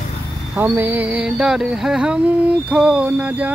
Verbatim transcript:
हमें डर है हम खो न जा